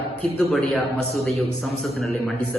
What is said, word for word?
ತಿದ್ದುಪಡಿಯ ಮಸೂದೆಯು ಸಂಸತ್ತಿನಲ್ಲಿ ಮಂಡಿಸ